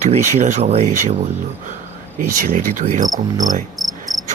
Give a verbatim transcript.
প্রতিবেশীরা সবাই এসে বলল, এই ছেলেটি তো এরকম নয়।